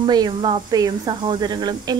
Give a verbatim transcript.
അമ്മയും വാപ്പയും സഹോദരങ്ങളും